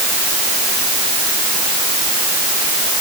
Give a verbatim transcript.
(no speech)